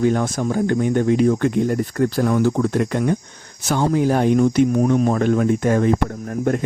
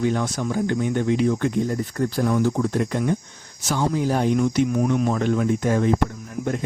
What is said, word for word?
விலாசம் ரெண்டுமே இந்த வீடியோக்கு கீழே டிஸ்கிரிப்ஷனில் வந்து கொடுத்துருக்கேங்க. சாமியில் ஐநூற்றி மூணு மாடல் வண்டி தேவைப்படும் நண்பர்கள்